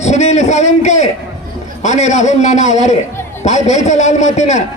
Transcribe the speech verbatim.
सुनील साळुंके आणि राहुल नाना आवारे. काय घ्यायचं लाल मातीनं.